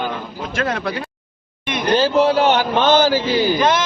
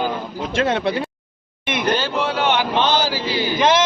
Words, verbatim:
బొజ్జ గణపతి జై బోలో హనుమాన్ కి జై।